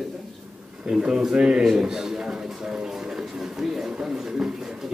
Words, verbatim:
Entonces